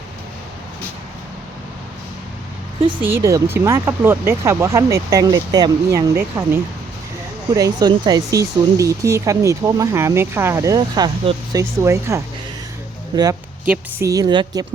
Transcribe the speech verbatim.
คือสีเดิมที่มากับรถเด้ค่ะบ่ทันได้แต่งได้แต้มอีหยังเด้ค่ะนี่ผู้ใดสนใจ สี่สิบ ดี ที่คันนี้โทรมาหาแม่ค้าเด้อค่ะรถสวยๆค่ะเหลือเก็บสีเหลือเก็บ